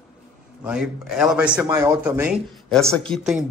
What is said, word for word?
Aí ela vai ser maior também. Essa aqui tem